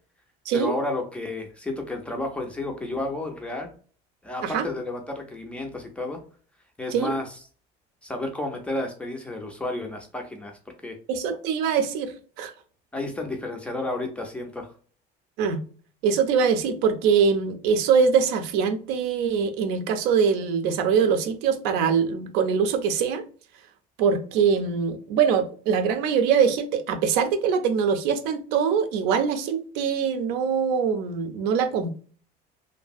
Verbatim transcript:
Pero Sí, ahora lo que siento que el trabajo en sí, lo que yo hago en real, aparte ajá, de levantar requerimientos y todo, es sí. más saber cómo meter la experiencia del usuario en las páginas, porque Eso te iba a decir. ahí está el diferenciador ahorita, siento. Ah, eso te iba a decir, porque mm, eso es desafiante en el caso del desarrollo de los sitios para el- con el uso que sea, porque, mm, bueno, la gran mayoría de gente, a pesar de que la tecnología está en todo, igual la gente no, no la comparte